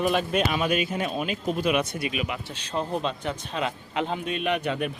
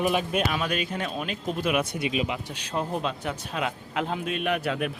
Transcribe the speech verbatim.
ভালো লাগবে। আমাদের এখানে অনেক কবুতর আছে যেগুলো বাচ্চা সহ বাচ্চা ছাড়া, আলহামদুলিল্লাহ যাদের